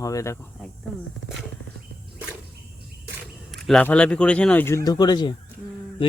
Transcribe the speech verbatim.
হবে দেখো একদম লাফালাফি করেছে না, ওই যুদ্ধ করেছে।